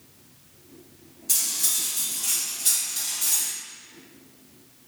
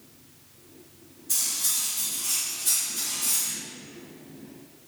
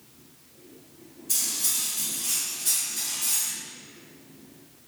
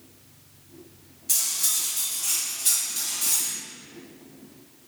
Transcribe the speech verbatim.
(no speech)